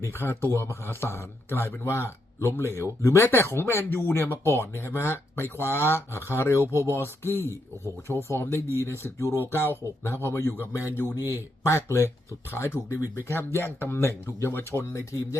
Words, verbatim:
ในค่าตัวมหาศาลกลายเป็นว่าล้มเหลวหรือแม้แต่ของแมนยูเนี่ยมาก่อนเนี่ยใช่ไหมฮะไปคว้าคาเรลโพบอสกี้โอ้โหโชว์ฟอร์มได้ดีในศึกยูโรเก้าสิบหกนะพอมาอยู่กับแมนยูนี่แป๊กเลยสุดท้ายถูกเดวิดเบคแฮมแย่งตำแหน่งถูกเยาวชนในทีม